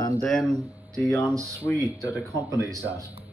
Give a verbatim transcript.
and then the ensuite that accompanies that.